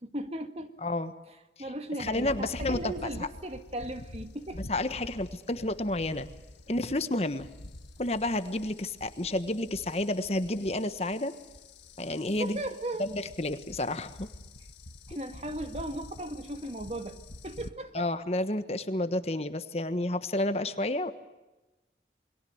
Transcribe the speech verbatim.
اه. ملوش بس خلينا، نهاية، بس احنا هنحتاج متفق، ننزل بس نتكلم فيه. بس هقول لك حاجه، احنا متفقين في نقطه معينه، ان الفلوس مهمه. كونها بقى هتجيب لك الس... مش هتجيب لك السعاده، بس هتجيب لي انا السعاده. يعني هي دي، ده الاختلاف بصراحه. احنا نحاول بقى ونخرج نشوف الموضوع ده. اه، احنا لازم نتناقش في الموضوع تاني، بس يعني هفصل انا بقى شويه.